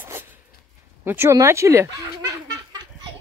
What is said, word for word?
Ну что, начали?